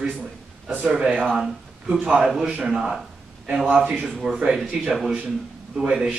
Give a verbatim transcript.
recently, a survey on who taught evolution or not, and a lot of teachers were afraid to teach evolution the way they